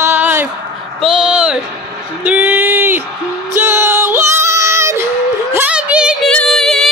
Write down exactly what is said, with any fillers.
Five, four, three, two, one.